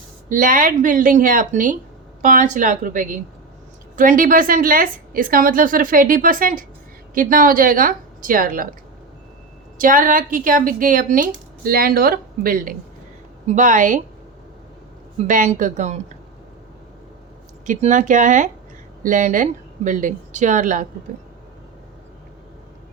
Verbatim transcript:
Land building है अपनी पाँच लाख रुपए की, ट्वेंटी परसेंट लेस, इसका मतलब सिर्फ एटी परसेंट, कितना हो जाएगा चार लाख। चार लाख की क्या बिक गई अपनी लैंड और बिल्डिंग बाय बैंक अकाउंट। कितना क्या है लैंड एंड बिल्डिंग, चार लाख रुपए।